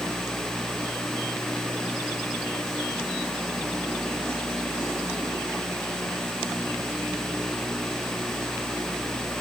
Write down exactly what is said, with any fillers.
(no speech)